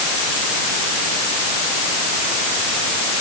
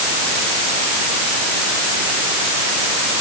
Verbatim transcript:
(no speech)